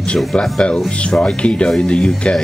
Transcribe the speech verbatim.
So black belts for Aikido in the U K.